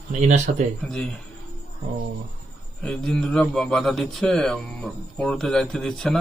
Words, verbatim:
মানে এনার সাথে? জি। ও এই দিন দুটো বাধা দিচ্ছে, পড়তে যাইতে দিচ্ছে না।